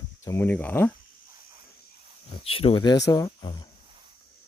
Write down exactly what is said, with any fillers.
전문의가 치료가 돼서